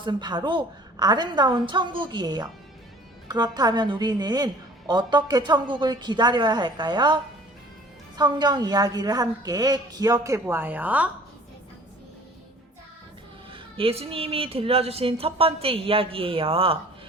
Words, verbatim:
그것은 바로 아름다운 천국이에요. 그렇다면 우리는 어떻게 천국을 기다려야 할까요? 성경 이야기를 함께 기억해 보아요. 예수님이 들려주신 첫 번째 이야기예요.